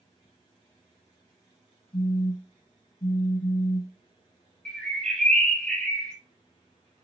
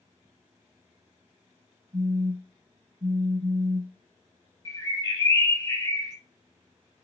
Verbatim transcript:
(no speech)